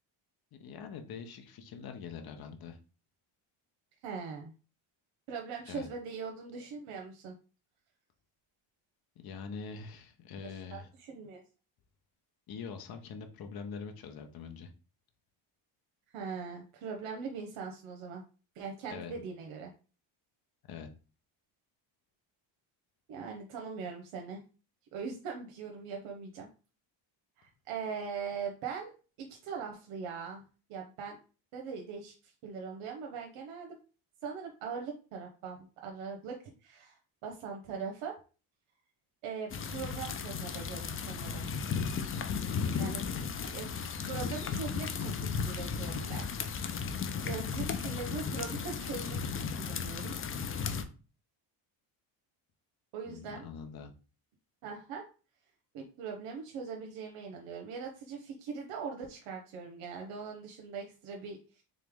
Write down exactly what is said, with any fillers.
Yani değişik fikirler gelir herhalde. He. Problem Evet. çözmede iyi olduğunu düşünmüyor musun? Yani eee, Boşuna düşünmüyorsun. iyi olsam kendi problemlerimi çözerdim önce. He. Problemli bir insansın o zaman. Yani kendi Evet, dediğine göre. evet. Yani tanımıyorum seni. O yüzden bir yorum yapamayacağım. Ee, ben iki taraflı ya. Ya ben de, de değişik fikirler oluyor ama ben genelde sanırım ağırlık tarafım. Ağırlık basan tarafı. Ee, problem çözme becerim sanırım. Yani e, problemi çözmek için üretiyorum ben. Yaratıcı fikirlerimi problemi çözmek için kullanıyorum. O yüzden Anladım. aha, bir problemi çözebileceğime inanıyorum. Yaratıcı fikri de orada çıkartıyorum genelde. Onun dışında ekstra bir